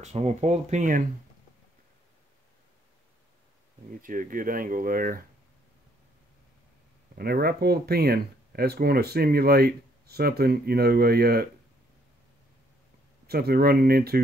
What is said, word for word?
So I'm going to pull the pin. Get you a good angle there. Whenever I pull the pin, that's going to simulate something, you know, a uh, something running into